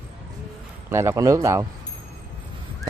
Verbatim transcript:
Này là có nước đâu.